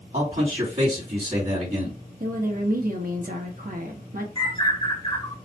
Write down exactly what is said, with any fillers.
I'll punch your face if you say that again. The one the remedial means are required. What?